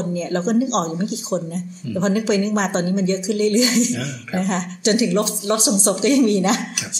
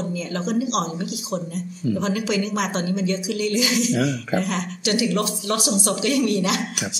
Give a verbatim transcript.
เนี่ยเราก็นึกออกอยู่ไม่กี่คนนะแต่พอนึกไปนึกมาตอนนี้มันเยอะขึ้นเรื่อยๆนะคะจนถึงลบลบส่งศพก็ยังมีนะ